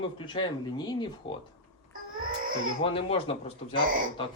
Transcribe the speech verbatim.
Ми включаємо лінійний вход, то його не можна просто взяти отак